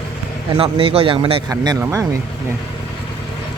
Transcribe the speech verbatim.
ไอ้น็อตนี้ก็ยังไม่ได้ขันแน่นหรอมั้งนี่เนี่ย